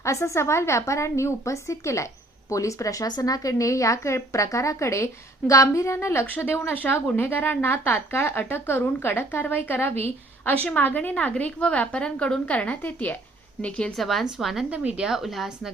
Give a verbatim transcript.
असा सवाल व्यापाऱ्यांनी उपस्थित केलाय। पोलीस प्रशासनाकडे या प्रकाराकडे गांभीर्याने लक्ष देऊन अशा गुन्हेगारांना तात्काळ अटक करून कडक कारवाई करावी अशी मागणी नागरिक व व्यापाऱ्यांकडून करण्यात येते। निखिल चव्हाण, स्वानंद मीडिया, उल्हासनगर।